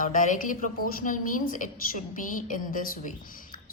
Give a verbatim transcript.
Now directly proportional means it should be in this way.